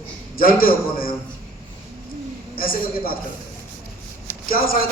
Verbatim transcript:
जानते हो कौन है हम? ऐसे करके बात करते हैं, क्या फायदा